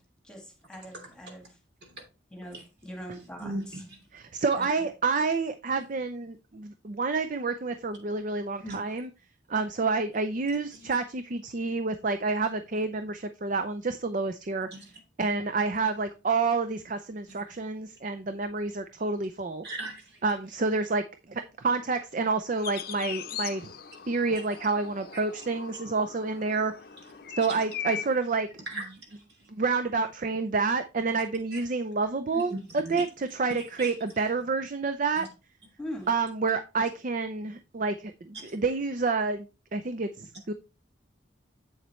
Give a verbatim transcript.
just out of, out of, you know, your own thoughts? So I, I have been, one I've been working with for a really, really long time. Um, so I, I use ChatGPT with like, I have a paid membership for that one, just the lowest tier. And I have like all of these custom instructions and the memories are totally full. Um, so there's like context and also like my, my theory of like how I want to approach things is also in there. So I, I sort of like roundabout trained that. And then I've been using Lovable a bit to try to create a better version of that. Um, where I can, like, they use, uh, I think it's